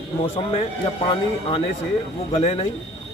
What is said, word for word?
मौसम में या पानी आने से वो गले नहीं